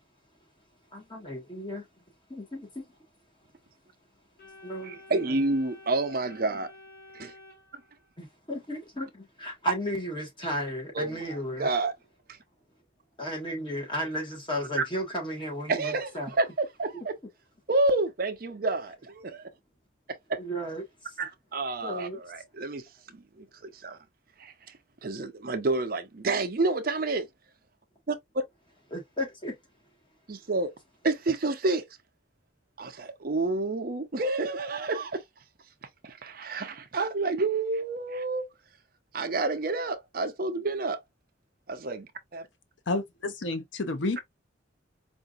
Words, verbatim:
You, oh my God. I knew you was tired. I knew you were. God. I knew you. I just I was like, he'll come in here when he wakes up. Woo! Thank you, God. Yes. Uh, all right. Let me see. Let me play something. Because my daughter's like, Dad, you know what time it is? No, what? She said, it's six oh six. I was like, ooh. I was like, ooh. I got to get up. I was supposed to have been up. I was like, I was listening to the replay.